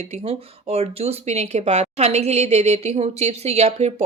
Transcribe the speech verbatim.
देती हूँ और जूस पीने के बाद खाने के लिए दे देती हूँ चिप्स या फिर